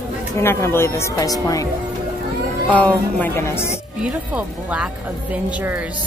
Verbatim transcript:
You're not gonna believe this price point. Oh my goodness. Beautiful black Avengers